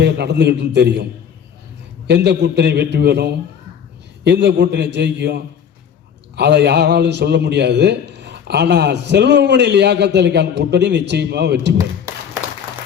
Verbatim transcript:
நடந்துக்கிட்டுன்னு தெரியும். எந்த கூட்டணி வெற்றி பெறும், எந்த கூட்டணி ஜெயிக்கும் அதை யாராலும் சொல்ல முடியாது. ஆனால் செல்வமணி லியாக்கத் அலி கான் கூட்டணி நிச்சயமாக வெற்றி பெறும்.